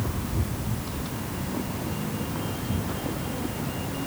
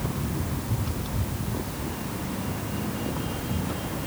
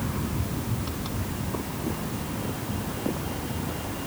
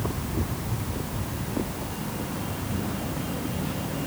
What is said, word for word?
(no speech)